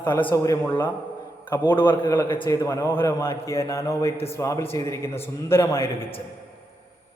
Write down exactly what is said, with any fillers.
സ്ഥലസൗകര്യമുള്ള cupboard വർക്കുകളൊക്കെ ചെയ്ത് മനോഹരമാക്കിയ nano white സ്വാബിൽ ചെയ്തിരിക്കുന്ന സുന്ദരമായൊരു കിച്ചൺ.